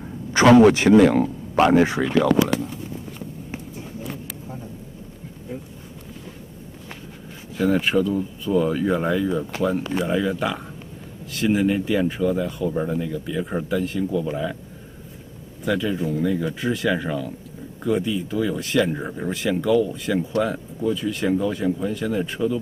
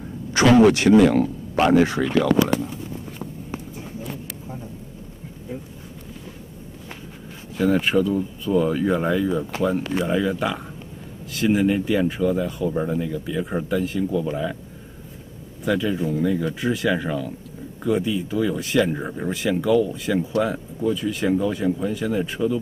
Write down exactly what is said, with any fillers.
穿过秦岭把那水调过来呢？现在车都做越来越宽，越来越大。新的那电车在后边的那个别克担心过不来，在这种那个支线上，各地都有限制，比如限高、限宽。过去限高、限宽，现在车都